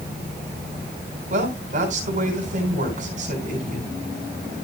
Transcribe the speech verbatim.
Well, that's the way the thing works, said Idiot.